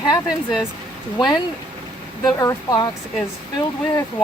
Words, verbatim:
What happens is when the earth box is filled with